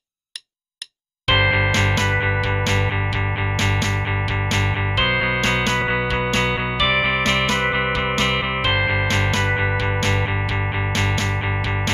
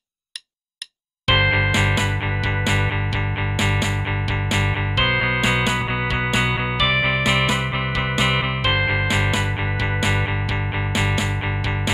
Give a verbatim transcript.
(no speech)